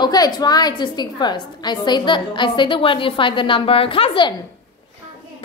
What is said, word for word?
Okay, try to stick first. I say the I say the word, you find the number. Cousin.